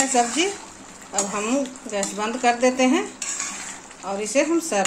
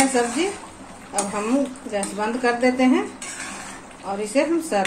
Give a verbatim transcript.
सब्जी। अब हम गैस बंद कर देते हैं और इसे हम सर्व